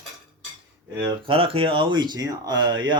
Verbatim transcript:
Karakaya avı için ya